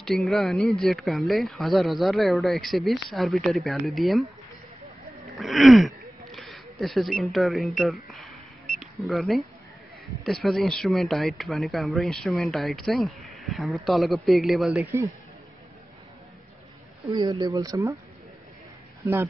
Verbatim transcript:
Sting र अनि जेटको हामीले हजार हजार र एउटा एक सय बीस आर्बिट्रेरी भ्यालु दियौं। त्यसपछि इन्टर इन्टर गर्ने। त्यसपछि इन्स्ट्रुमेन्ट हाइट भनेको हाम्रो इन्स्ट्रुमेन्ट हाइट चाहिँ हाम्रो तलको पेग लेभलदेखि यो लेभलसम्म नाप